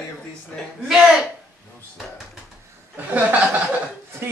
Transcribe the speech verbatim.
Any of these names? Man! No, sir.